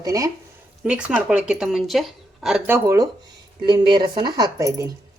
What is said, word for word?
Mix ಮಾಡ್ಕೊಳ್ಳೋಕ್ಕಿಂತ ಮುಂಚೆ ಅರ್ಧ ಹೋಳು ಲಿಂಬೆ ರಸನ ಹಾಕ್ತಾ ಇದ್ದೀನಿ.